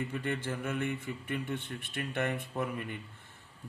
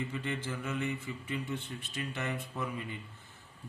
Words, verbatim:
repeated generally fifteen to sixteen times per minute.